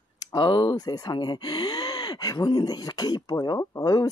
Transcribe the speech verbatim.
어우 세상에 해보는데 이렇게 이뻐요. 어우